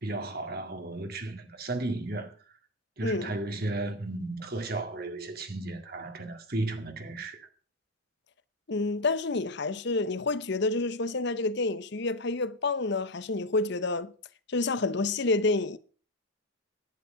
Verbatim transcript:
比较好，然后我又去了那个三 D 影院，就是它嗯。有一些嗯特效或者有一些情节，它真的非常的真实。嗯，但是你还是你会觉得就是说现在这个电影是越拍越棒呢？还是你会觉得就是像很多系列电影